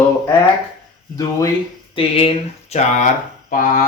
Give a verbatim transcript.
এক দুই তিন চার পাঁচ